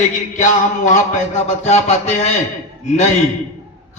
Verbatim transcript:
लेकिन क्या हम वहां पैसा बचा पाते हैं? नहीं।